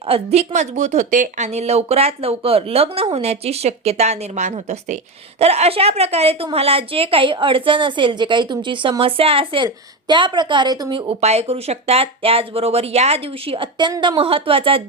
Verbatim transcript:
अधिक मजबूत होते आणि लवकरात लवकर लग्न होण्याची शक्यता निर्माण होत असते। तर अशा प्रकारे तुम्हाला जे काही अडचण असेल, जे काही तुमची समस्या असेल त्या प्रकारे तुम्ही उपाय करू शकता। त्याचबरोबर या दिवशी अत्यंत महत्त्वाचा